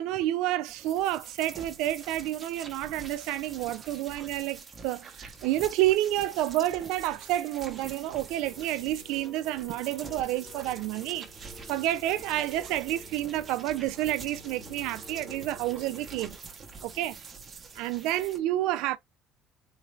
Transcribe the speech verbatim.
you know you are so upset with it that you know you're not understanding what to do, and you're like uh, you know cleaning your cupboard in that upset mode that you know okay, let me at least clean this. I'm not able to arrange for that money, forget it, I'll just at least clean the cupboard. This will at least make me happy, at least the house will be clean. Okay, and then you have